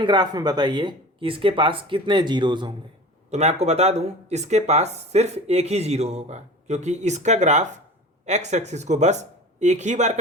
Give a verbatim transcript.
Graph में बताइए कि इसके पास कितने जीरोज होंगे। तो मैं आपको बता दूं, इसके पास सिर्फ एक ही जीरो होगा, क्योंकि इसका ग्राफ एक्स एक्सिस को बस एक ही बार